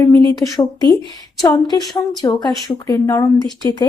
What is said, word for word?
মিলিত শক্তি, চন্দ্রের সংযোগ আর শুক্রের নরম দৃষ্টিতে